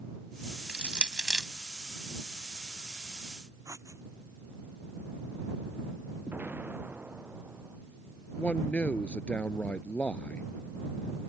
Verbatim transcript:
One knows a downright lie